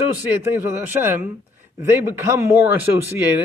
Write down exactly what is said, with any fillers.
associate things with Hashem, they become more associated